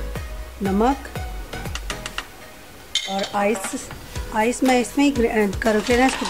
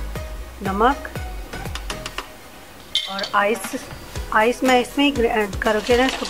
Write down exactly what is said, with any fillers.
नमक और ice ice मैं इसमें करके ना इसको